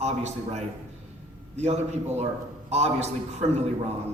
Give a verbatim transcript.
obviously right. The other people are obviously criminally wrong.